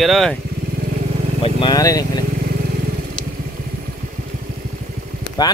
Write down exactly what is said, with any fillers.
ơi, bạch má đây này, này.